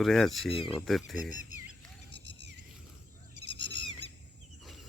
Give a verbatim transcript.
দূরে আছি ওদের থেকে।